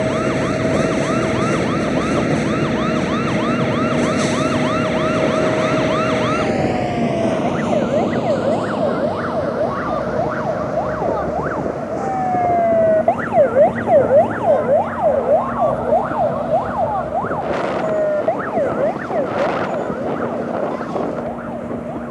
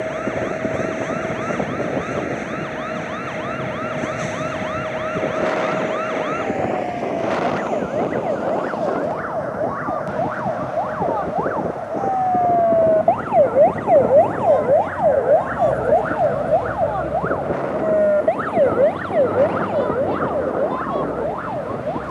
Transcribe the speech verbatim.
(no speech)